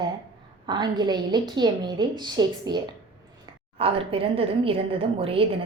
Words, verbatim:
ஆங்கில இலக்கிய மேதை ஷேக்ஸ்பியர். அவர் பிறந்ததும் இறந்ததும் ஒரே தினத்தில்.